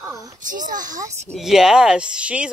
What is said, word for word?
Oh, she's a husky. Yes, she's